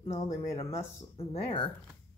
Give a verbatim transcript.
No, they made a mess in there.